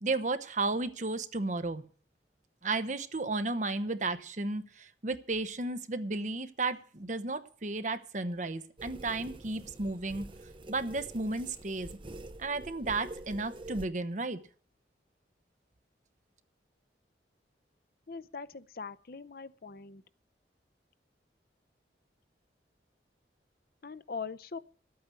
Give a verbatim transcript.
They watch how we chose tomorrow. I wish to honor mine with action, with patience, with belief that does not fade at sunrise, and time keeps moving, but this moment stays. And I think that's enough to begin, right? Yes, that's exactly my point. And also,